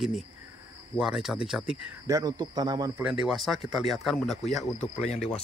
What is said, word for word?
Gini, warnanya cantik-cantik. Dan untuk tanaman plen dewasa kita lihatkan Bunda Kuya, untuk plen yang dewasa